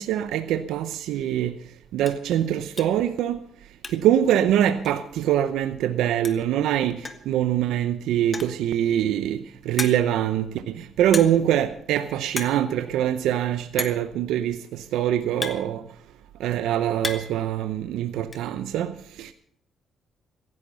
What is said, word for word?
è che passi dal centro storico, che comunque non è particolarmente bello, non hai monumenti così rilevanti, però comunque è affascinante perché Valencia è una città che dal punto di vista storico eh, ha la sua importanza.